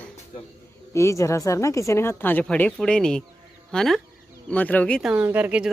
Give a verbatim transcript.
ਇਹ ਜਰਾ ਸਰ ਨਾ ਕਿਸੇ ਨੇ ਹੱਥਾਂ 'ਚ ਫੜੇ ਫੁੜੇ ਨਹੀਂ ਹਨਾ, ਮਤਲਬ ਕਿ ਤਾਂ ਕਰਕੇ